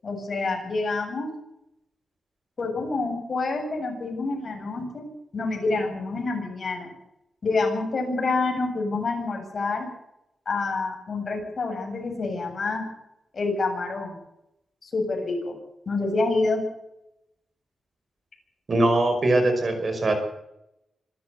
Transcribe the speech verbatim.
O sea, llegamos, fue como un jueves que nos fuimos en la noche, no mentira, nos fuimos en la mañana. Llegamos temprano, fuimos a almorzar a un restaurante que se llama El Camarón, súper rico. No sé si has ido. No, fíjate, ese- esa,